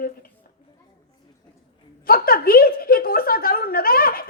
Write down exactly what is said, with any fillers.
फक्त वीज ही कोळसा जाळून नव्हे